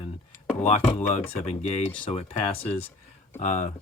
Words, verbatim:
and the locking lugs have engaged, so it passes. Uh,